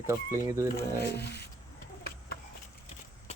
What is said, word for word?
Coupling ഇത് വരുന്നതായി.